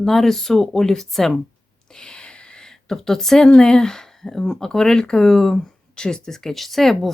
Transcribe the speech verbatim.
нарису олівцем. Тобто це не акварелькою чистий скетч, це був